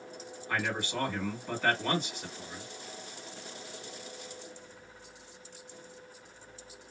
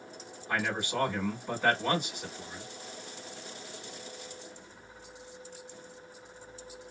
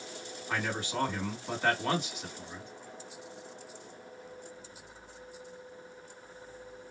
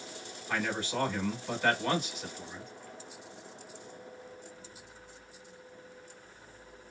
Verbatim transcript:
I never saw him but that once, said Flora.